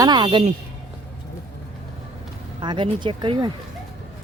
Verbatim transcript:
ના આગળની આગળની ચેક કર્યું ને